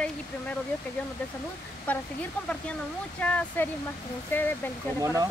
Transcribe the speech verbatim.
Y primero Dios que Dios nos dé salud para seguir compartiendo muchas series más con ustedes. Bendiciones para todos.